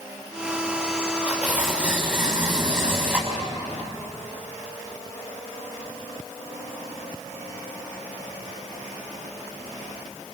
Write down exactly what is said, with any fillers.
(no speech)